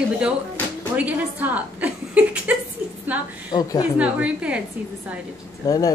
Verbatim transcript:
But don't want to get his top because he's not. Okay, he's not wearing pants. He decided to. No, no.